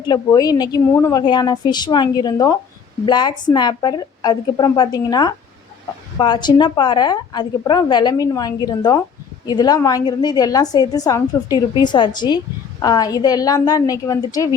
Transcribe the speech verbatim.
வீட்டில் போய் இன்றைக்கி மூணு வகையான ஃபிஷ் வாங்கியிருந்தோம். பிளாக் ஸ்னாப்பர், அதுக்கப்புறம் பார்த்திங்கன்னா பா சின்ன பாறை, அதுக்கப்புறம் வெலை மீன் வாங்கியிருந்தோம். இதெல்லாம் வாங்கியிருந்து இதெல்லாம் சேர்த்து செவன் ஃபிஃப்டி ருபீஸ் ஆச்சு. இதெல்லாம் தான் இன்றைக்கி வந்துட்டு